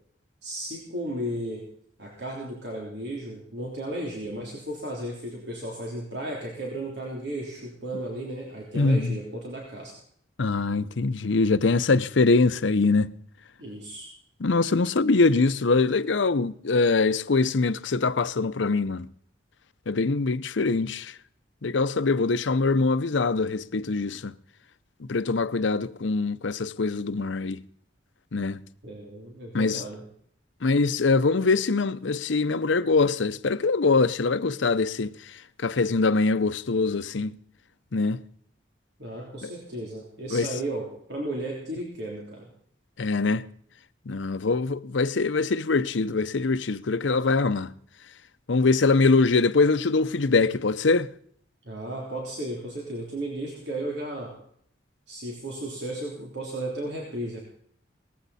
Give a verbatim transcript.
Se comer a carne do caranguejo, não tem alergia, mas se for fazer feito o pessoal faz em praia, que é quebrando o caranguejo, chupando ali, né? Aí tem Hum. alergia, por conta da casca. Ah, entendi. Já tem essa diferença aí, né? Isso. Nossa, eu não sabia disso. Legal, é, esse conhecimento que você tá passando pra mim, mano. É bem, bem diferente. Legal saber, vou deixar o meu irmão avisado a respeito disso. Pra ele tomar cuidado com, com essas coisas do mar aí, né? É Mas, verdade. mas é, vamos ver se minha, se minha mulher gosta. Espero que ela goste. Ela vai gostar desse cafezinho da manhã gostoso, assim, né? Ah, com certeza. Vai, Esse s- aí, ó, pra mulher, tira e queda, cara. é, né? Não, vou, vou- vai ser, vai ser divertido, vai ser divertido. Creio que ela vai amar. Vamos ver se ela me elogia. Depois eu te dou o feedback, pode ser? Ah, pode ser, com certeza. Tu me diz, porque aí eu já, se for sucesso, eu posso fazer até uma reprise.